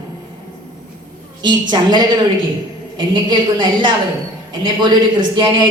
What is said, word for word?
ഈ ചങ്ങലകൾ ഒഴുകി എന്നെ കേൾക്കുന്ന എല്ലാവരും എന്നെ പോലെ ഒരു ക്രിസ്ത്യാനിയായി